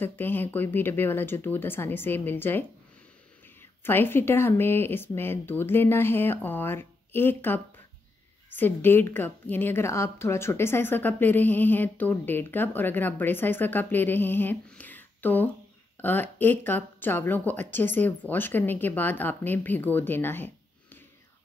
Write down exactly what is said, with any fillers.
सकते हैं, कोई भी डब्बे वाला जो दूध आसानी से मिल जाए। फाइव लीटर हमें इसमें दूध लेना है और एक कप से डेढ़ कप, यानी अगर आप थोड़ा छोटे साइज़ का कप ले रहे हैं तो डेढ़ कप, और अगर आप बड़े साइज़ का कप ले रहे हैं तो एक कप चावलों को अच्छे से वॉश करने के बाद आपने भिगो देना है।